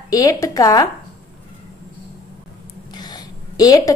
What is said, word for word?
eight का eight